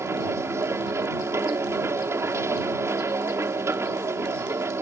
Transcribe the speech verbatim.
(no speech)